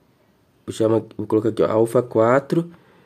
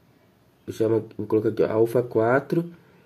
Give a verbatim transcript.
Vou, chamar, vou colocar aqui, ó, alfa quatro